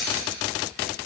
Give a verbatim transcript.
(no speech)